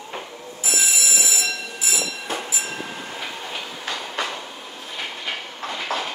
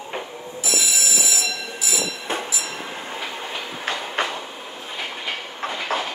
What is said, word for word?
(no speech)